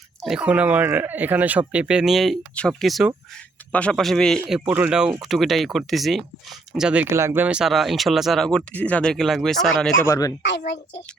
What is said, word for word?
এখন আমার এখানে সব পেঁপে নিয়ে সব কিছু, পাশাপাশি এই পটলটাও টুকিটাকি করতেছি। যাদেরকে লাগবে আমি চারা ইনশাল্লাহ চারা করতেছি, যাদেরকে লাগবে চারা নিতে পারবেন।